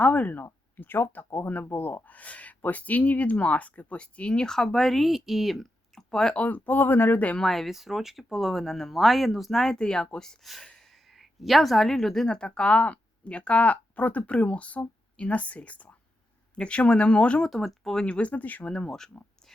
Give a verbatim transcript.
Правильно, нічого б такого не було. Постійні відмазки, постійні хабарі, і половина людей має відсрочки, половина не має. Ну, знаєте, якось, я взагалі людина така, яка проти примусу і насильства. Якщо ми не можемо, то ми повинні визнати, що ми не можемо.